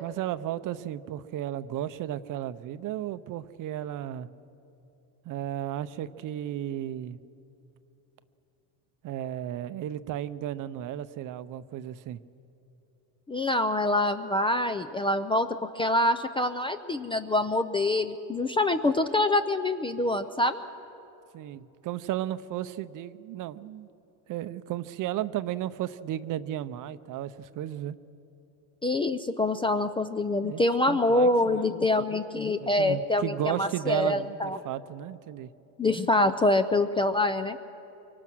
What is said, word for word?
Mas ela volta assim porque ela gosta daquela vida ou porque ela é, acha que é, ele tá enganando ela, será alguma coisa assim? Não, ela vai, ela volta porque ela acha que ela não é digna do amor dele, justamente por tudo que ela já tinha vivido antes, sabe? Sim, como se ela não fosse digna. Não, é, como se ela também não fosse digna de amar e tal, essas coisas, né? Isso, como se ela não fosse digna de ter um amor, de ter alguém que, é, ter Que alguém que goste amasse dela ela e de tal. fato, né? Entendi. De fato, é pelo que ela é, né?